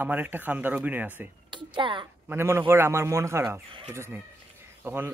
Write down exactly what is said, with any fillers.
আমার একটা খান্দার অভিনয় আছে মানে মনে কর আমার মন খারাপ বুঝছিস নি তখন